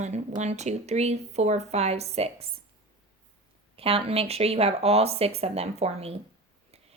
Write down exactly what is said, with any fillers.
One, two, three, four, five, six. Count and make sure you have all six of them for me.